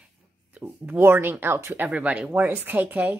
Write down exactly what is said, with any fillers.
warning out to everybody. Where is K K?